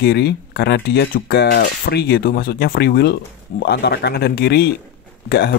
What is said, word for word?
kiri karena dia juga free gitu, maksudnya free will antara kanan dan kiri, gak